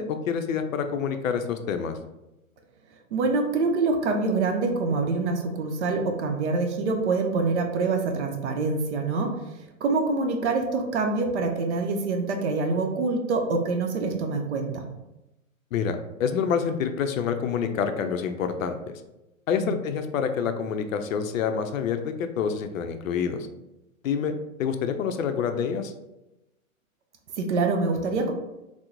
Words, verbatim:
¿O quieres ideas para comunicar estos temas? Bueno, creo que los cambios grandes como abrir una sucursal o cambiar de giro pueden poner a prueba esa transparencia, ¿no? ¿Cómo comunicar estos cambios para que nadie sienta que hay algo oculto o que no se les toma en cuenta? Mira, es normal sentir presión al comunicar cambios importantes. Hay estrategias para que la comunicación sea más abierta y que todos se sientan incluidos. Dime, ¿te gustaría conocer algunas de ellas? Sí, claro, me gustaría